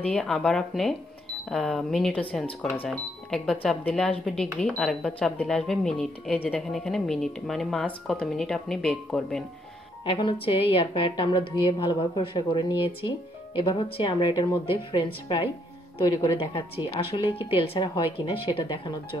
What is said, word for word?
দিয়ে আবার আপনি মিনিটও চেঞ্জ করা যায়। একবার চাপ দিলে আসবে ডিগ্রি আর একবার চাপ দিলে আসবে মিনিট। এই যে দেখেন এখানে মিনিট মানে মাছ কত মিনিট আপনি বেক করবেন। এখন হচ্ছে এয়ার ফ্রায়ারটা আমরা ধুয়ে ভালোভাবে পরিষ্কার করে নিয়েছি। এবার হচ্ছে আমরা এটার মধ্যে ফ্রেঞ্চ ফ্রাই তৈরি করে দেখাচ্ছি, আসলে কি তেল ছাড়া হয় কিনা সেটা দেখানোর জন্য।